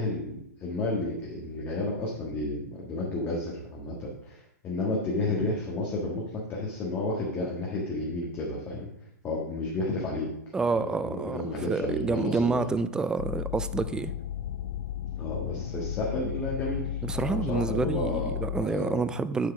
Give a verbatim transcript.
المَيّة اللي اللي جاية لك أصلًا دي دي مَد وجزر عامةً، إنما اتجاه الريح في مصر المطلق تحس إن هو واخد ج ناحية اليمين كده فاهم، فهو مش بيحدف عليك، اه اه هو ما آه. ف- بيحدفش عليك جم- خالص. جمعت انت قصدك ايه. آه، بس الساحل جميل، بصراحة أنا أنا بصراحة بالنسبة تجربة لي لا، أنا أنا بحب